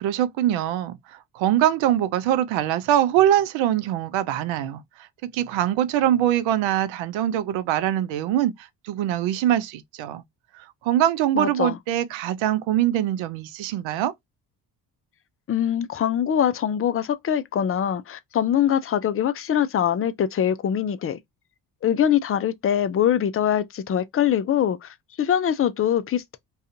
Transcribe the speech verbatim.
그러셨군요. 건강 정보가 서로 달라서 혼란스러운 경우가 많아요. 특히 광고처럼 보이거나 단정적으로 말하는 내용은 누구나 의심할 수 있죠. 건강 정보를 볼 맞아. 때 가장 고민되는 점이 있으신가요? 음, 광고와 정보가 섞여 있거나 전문가 자격이 확실하지 않을 때 제일 고민이 돼. 의견이 다를 때 뭘 믿어야 할지 더 헷갈리고 주변에서도 비슷한